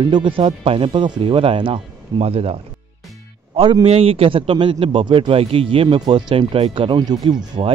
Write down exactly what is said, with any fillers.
Window के साथ pineapple का फ्लेवर आया ना, मज़ेदार। और मैं ये कह सकता हूँ मैंने इतने बफे ट्राई किए, ये मैं फर्स्ट टाइम ट्राई कर रहा हूँ जो कि